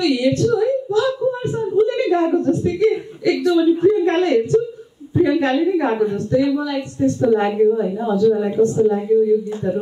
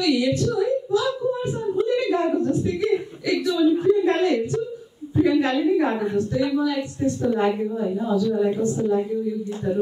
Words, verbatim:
हेर्छु है उहाँ कुमार सर उले नै गाएको जस्तै के एकचोटि प्रियङ्काले हेर्छु प्रियङ्काले नै गाएको जस्तै मलाई त्यस्तो लाग्यो हैन हजुरलाई कस्तो लाग्यो यो गीतहरु